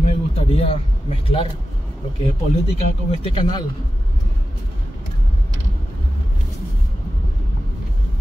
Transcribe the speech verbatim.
Me gustaría mezclar lo que es política con este canal.